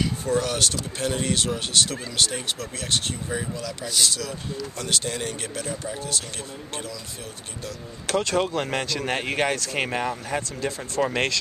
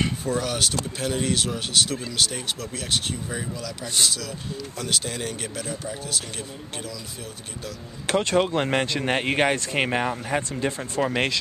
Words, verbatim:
for uh, stupid penalties or stupid mistakes, but we execute very well at practice to understand it and get better at practice and get, get on the field to get done. Coach Hoagland mentioned that you guys came out and had some different formations.